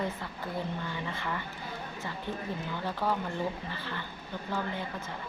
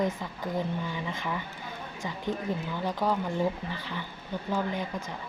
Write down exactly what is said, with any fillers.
เลยสักเกินมานะคะจากที่อื่นเนาะแล้วก็มาลบนะคะลบรอบแรกก็จะ